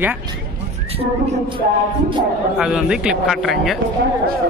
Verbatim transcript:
அது வந்து கிளிப் காட்டுறாங்க.